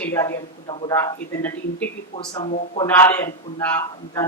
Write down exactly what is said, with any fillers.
చేయాలి అనుకున్నా కూడా, ఏదైనా ఇంటికి కోసము కొనాలి అనుకున్నా,